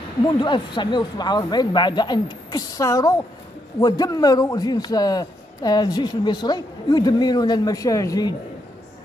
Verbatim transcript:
منذ ألف وتسعمائة وسبعة وأربعين بعد أن كسروا ودمروا الجنس الجيش المصري، يدمرون المشاجد